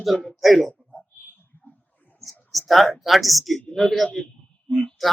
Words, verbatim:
ముప్పై లోపల start scheme